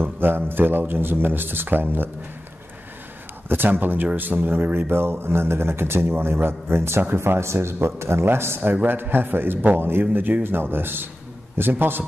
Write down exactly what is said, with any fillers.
Um, theologians and ministers claim that the temple in Jerusalem is going to be rebuilt, and then they're going to continue on in sacrifices. But unless a red heifer is born, even the Jews know this, it's impossible.